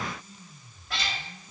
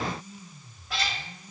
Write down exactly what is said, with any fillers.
(no speech)